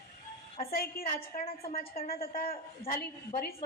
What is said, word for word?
असं आहे की राजकारणात समाजकारणात आता झाली बरीच